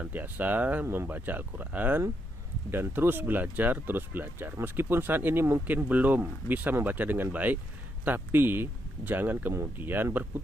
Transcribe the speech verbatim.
senantiasa membaca Al-Quran dan terus belajar, terus belajar. Meskipun saat ini mungkin belum bisa membaca dengan baik, tapi jangan kemudian berputus